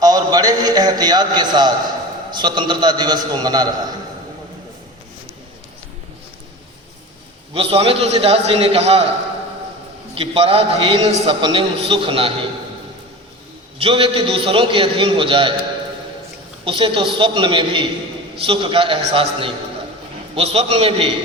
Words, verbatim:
और बड़े ही एहतियात के साथ स्वतंत्रता दिवस को मना रहा है। गोस्वामी तुलसीदास जी ने कहा कि पराधीन सपने सुख नाही, जो व्यक्ति दूसरों के अधीन हो जाए उसे तो स्वप्न में भी सुख का एहसास नहीं होता, वो स्वप्न में भी